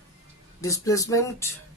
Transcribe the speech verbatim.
Displacement